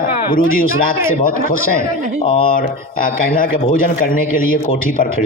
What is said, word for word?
गुरुजी उस रात से बहुत खुश हैं और कहना कि भोजन करने के लिए कोठी पर फिर